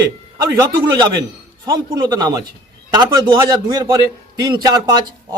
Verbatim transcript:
আপনি যতগুলো যাবেন সম্পূর্ণতা নাম আছে। তারপরে দু হাজার দুইয়ের পরে তিন চার পাঁচ